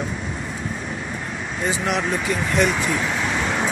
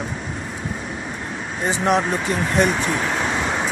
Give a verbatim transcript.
is not looking healthy.